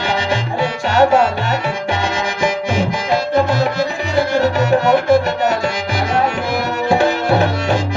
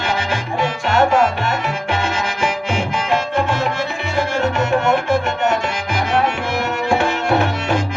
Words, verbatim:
(no speech)